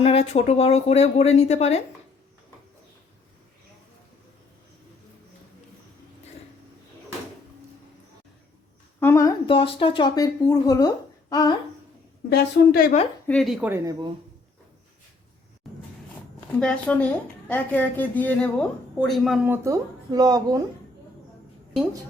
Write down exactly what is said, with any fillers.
আপনারা ছোট বড় করেও গড়ে নিতে পারেন। আমার দশটা চপের পুর হলো, আর বেসনটা এবার রেডি করে নেব। বেসনে একে একে দিয়ে নেব পরিমাণ মতো লবণ,